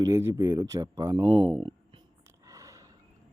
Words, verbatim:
Village పేరు చెప్పాను.